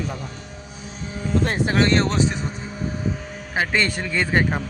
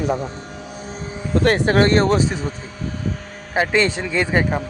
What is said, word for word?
बघा होतं हे सगळं व्यवस्थित होते, काय टेन्शन घ्यायचं काय काम.